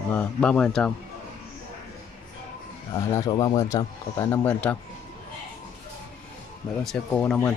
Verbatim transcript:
và ba mươi phần trăm, là số ba mươi phần trăm, có cái năm mươi phần trăm. Mấy con Seiko năm mươi